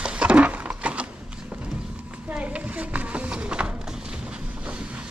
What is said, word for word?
So I just took my video.